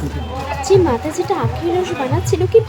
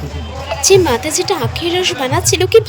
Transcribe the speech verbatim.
যে মাতা যেটা আখের রস বানাচ্ছিল কি